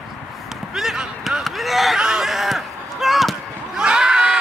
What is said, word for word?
Willi! Willi!